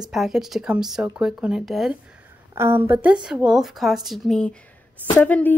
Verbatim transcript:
this package to come so quick when it did. Um, but this wolf costed me seventy